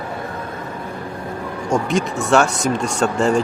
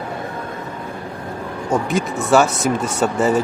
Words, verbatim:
Обід за сімдесят дев'ять